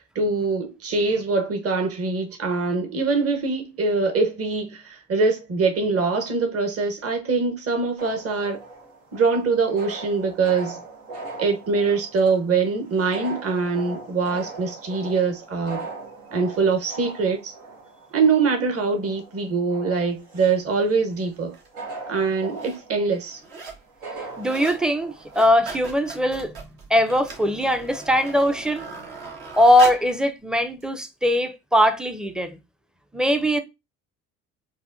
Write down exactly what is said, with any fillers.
to chase what we can't reach. And even if we uh, if we risk getting lost in the process, I think some of us are drawn to the ocean because it mirrors the wind mind and vast, mysterious, uh, and full of secrets. And no matter how deep we go, like there's always deeper, and it's endless. Do you think uh, humans will ever fully understand the ocean? Or is it meant to stay partly hidden? Maybe